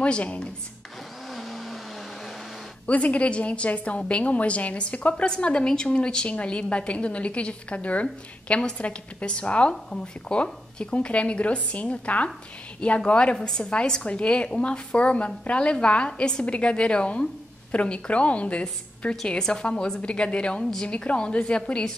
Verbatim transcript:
homogêneos. Os ingredientes já estão bem homogêneos, ficou aproximadamente um minutinho ali batendo no liquidificador. Quer mostrar aqui pro pessoal como ficou? Fica um creme grossinho, tá? E agora você vai escolher uma forma para levar esse brigadeirão pro micro-ondas, porque esse é o famoso brigadeirão de micro-ondas e é por isso